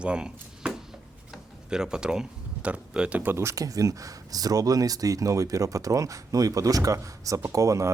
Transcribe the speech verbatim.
вам піропатрон цієї подушки. Він зроблений, стоїть новий піропатрон. Ну і подушка запакована